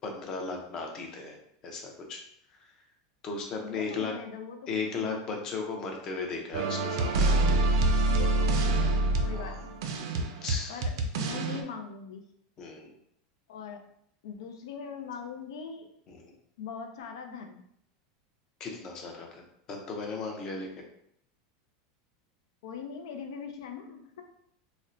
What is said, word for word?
पंद्रह लाख नाती थे, ऐसा कुछ। तो उसने अपने एक लाख एक लाख बच्चों को मरते हुए देखा है उसके साथ। दूसरी में मैं मांगूंगी बहुत सारा धन। कितना सारा धन? धन तो मैंने मांग लिया, लेकिन कोई नहीं, मेरी भी विश है ना।